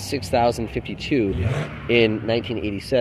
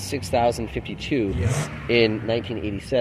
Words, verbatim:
six thousand fifty-two in nineteen eighty-seven.